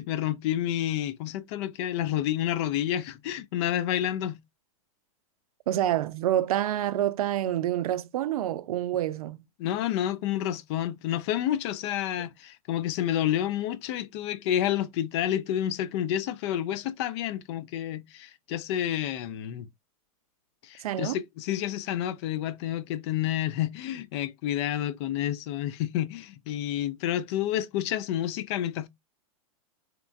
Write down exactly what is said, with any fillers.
Me rompí mi, ¿cómo se llama esto lo que hay? Las rodillas, una rodilla una vez bailando. O sea, rota, rota de un, de un raspón o un hueso. No, no, como un raspón. No fue mucho, o sea, como que se me dolió mucho y tuve que ir al hospital y tuve un cerco un yeso, pero el hueso está bien, como que ya se, mm, O sea, ya ¿no? se, sí, ya se sanó, pero igual tengo que tener eh, cuidado con eso. Y, pero tú escuchas música mientras